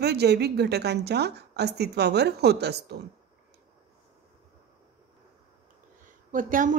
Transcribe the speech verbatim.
जैविक घटकांच्या अस्तित्वावर होत असतो व त्यामुळे